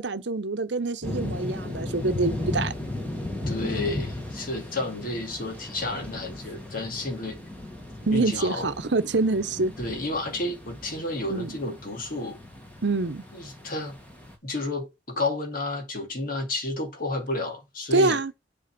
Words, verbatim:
胆中毒的跟那是一模一样的，说跟这鱼胆。对，是照你这一说，挺吓人的，还是但是幸亏运气好，真的是。对，因为而且我听说有的这种毒素，嗯，它就是说高温啊、酒精啊，其实都破坏不了，所以对啊，